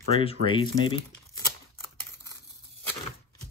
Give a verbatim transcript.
phrase, raise maybe.